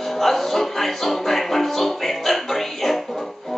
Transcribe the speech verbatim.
А сумай, сумай, ман сумай, добрые.